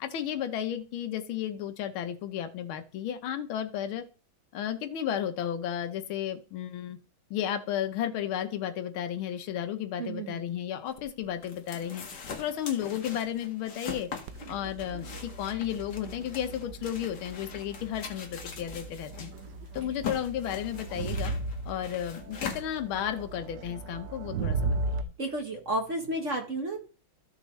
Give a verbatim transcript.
अच्छा ये बताइए कि जैसे ये दो चार तारीफ़ों की आपने बात की, ये आम तौर पर अ, कितनी बार होता होगा? जैसे उम, ये आप घर-परिवार की बातें बता रही हैं, रिश्तेदारों की हुँ, बातें हुँ, बता हुँ। रही हैं या ऑफ़िस की बातें बता रही हैं। थोड़ा-सा उन लोगों के बारे में भी बताइए और अ, कि कौन ये लोग होते हैं? क्योंकि ऐसे कुछ लोग ही होते हैं जो इस तरीके की हर समय प्रतिक्रिया देते रहते हैं। तो मुझे थोड़ा उनके बारे में बताइएगा और अ, कितना बार वो कर देते हैं इस काम को, वो थोड़ा-सा बताइए? देखो जी, ऑफ़िस में जाती हूँ ना,